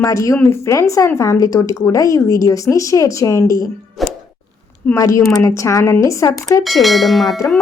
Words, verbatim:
మరియు మీ friends and family తోటి కూడా ఈ వీడియోస్ని షేర్ చేయండి. మరియు మన ఛానల్ని సబ్స్క్రైబ్ చేయడం మాత్రం